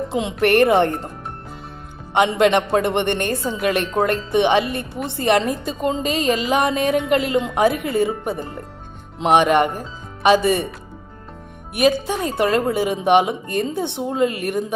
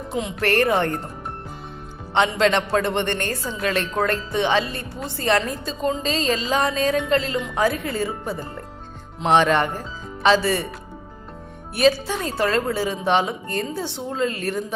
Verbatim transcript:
பேராயுதம். அன்பெனப்படுவது நேசங்களை குழைத்து அள்ளி பூசி அணைத்து கொண்டே எல்லா நேரங்களிலும் அருகில் இருப்பதில்லை. மாறாக அது எத்தனை தொலைவில் இருந்தாலும் எந்த சூழலில் இருந்தாலும்